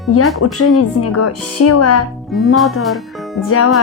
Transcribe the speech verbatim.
jak uczynić z niego siłę, motor, działanie.